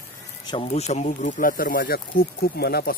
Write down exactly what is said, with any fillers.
शंभू शंभू ग्रुपला तर माझ्या खूप खूप मनापासून